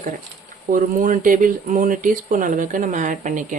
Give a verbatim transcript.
ஒரு மூணு டேபிள் மூணு டீஸ்பூன் அளவுக்கு நம்ம ஆட் பண்ணிக்கலாம்.